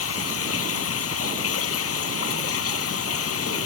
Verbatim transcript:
(no speech)